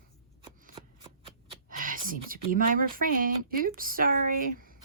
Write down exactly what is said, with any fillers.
Seems to be my refrain. Oops, sorry.